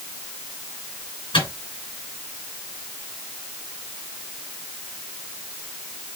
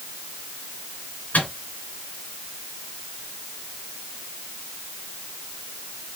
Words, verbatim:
(no speech)